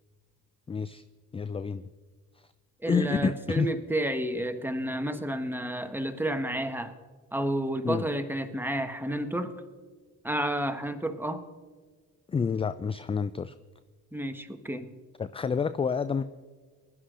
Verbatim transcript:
ماشي، يلا بينا. الفيلم بتاعي كان مثلا اللي طلع معاها او البطلة مم. اللي كانت معاها حنان ترك. آه حنان ترك اه. مم، لا مش حنان ترك. ماشي اوكي. خلي بالك هو آدم.